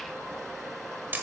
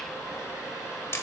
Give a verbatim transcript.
(no speech)